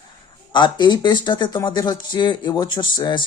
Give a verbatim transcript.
আর এই পেজটাতে তোমাদের হচ্ছে এবছর